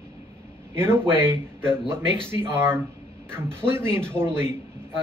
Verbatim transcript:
in a way that makes the arm completely and totally